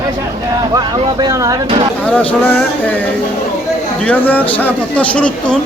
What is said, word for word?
আর আসলে এই দুই হাজার সাত অর্থাৎ শুরুত্তন